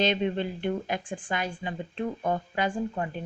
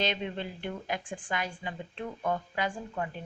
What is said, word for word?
Today we will do exercise number two of present continuous